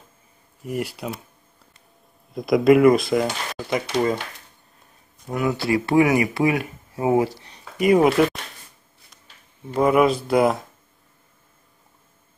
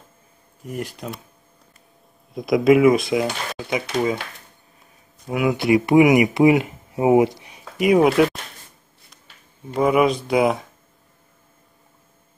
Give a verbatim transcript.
Есть там это белесое, такое внутри, пыль, не пыль, вот. И вот эта борозда